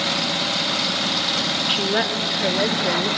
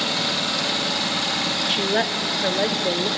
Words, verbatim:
She left her legs there.